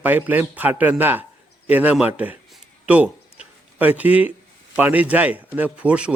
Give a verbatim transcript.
Pipeline ફાટે ના એના માટે. તો અહીંથી પાણી જાય અને ફોર્સ